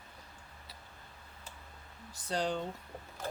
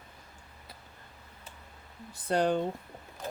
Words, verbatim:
So